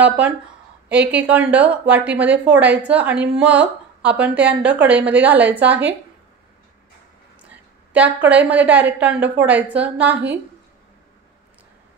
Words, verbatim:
आपण एक एक अंड वाटीमध्ये फोडायचं आणि मग आपण ते अंड कढईमध्ये घालायचं आहे। त्या कढईमध्ये डायरेक्ट अंड फोडायचं नाही।